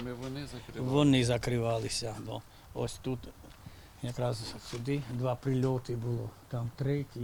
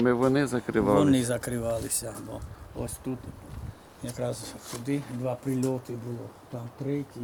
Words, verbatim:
Вони закривалися? Вони закривалися. Ну. Ось тут якраз сюди два прильоти було, там третій.